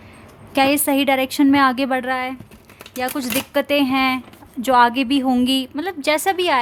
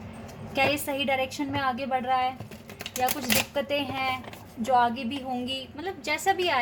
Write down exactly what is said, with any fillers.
क्या ये सही डायरेक्शन में आगे बढ़ रहा है या कुछ दिक्कतें हैं जो आगे भी होंगी, मतलब जैसा भी आए